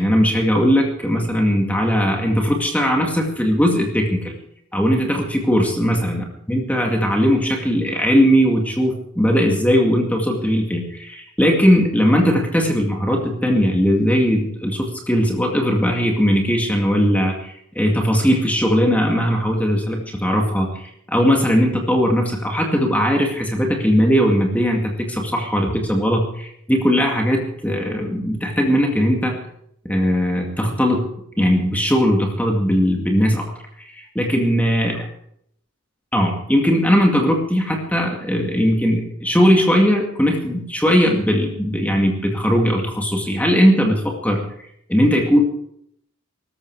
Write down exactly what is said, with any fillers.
يعني انا مش هاجي اقول لك مثلا تعالى انت المفروض تشتغل على نفسك في الجزء التكنيكال، او ان انت تاخد فيه كورس مثلا انت تتعلمه بشكل علمي وتشوف بدا ازاي وانت وصلت بيه لفين. لكن لما انت تكتسب المهارات التانية اللي زي السوفت سكيلز وات ايفر بقى، هي كوميونيكيشن ولا تفاصيل في الشغلانه مهما حاولت تدرسها لك مش هتعرفها، او مثلا ان انت تطور نفسك، او حتى تبقى عارف حساباتك الماليه والماديه انت بتكسب صح ولا بتكسب غلط. دي كلها حاجات بتحتاج منك ان انت تختلط يعني بالشغل وتختلط بالناس اكتر. لكن اه يمكن انا من تجربتي حتى يمكن شغلي شويه كونكت شويه بال يعني بتخرجي او تخصصي. هل انت بتفكر ان انت يكون